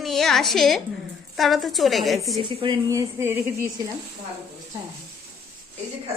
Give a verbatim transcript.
নিয়ে আসে তারা তো চলে গেছে, বেশি করে নিয়ে রেখে দিয়েছিলাম।